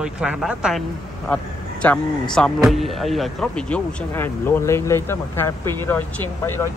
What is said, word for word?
Khá đá time trăm xong rồi ai rồi crop video chẳng ai luôn lên lên tới mà khai pi rồi trên bay rồi